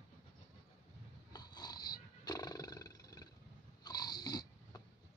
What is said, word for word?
(no speech)